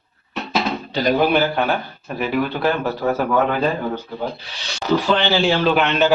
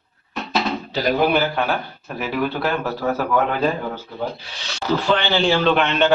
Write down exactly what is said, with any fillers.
तो लगभग मेरा खाना रेडी हो चुका है, बस थोड़ा सा बॉयल हो जाए और उसके बाद तो फाइनली हम लोग अंडा